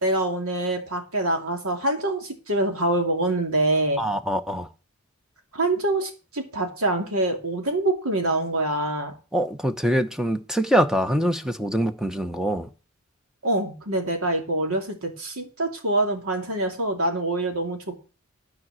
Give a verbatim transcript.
내가 오늘 밖에 나가서 한정식 집에서 밥을 어, 먹었는데, 어, 어. 한정식 집답지 않게 오뎅볶음이 나온 거야. 어, 그거 되게 좀 특이하다. 한정식에서 오뎅볶음 주는 거. 어, 근데 내가 이거 어렸을 때 진짜 좋아하는 반찬이어서 나는 오히려 너무 좋,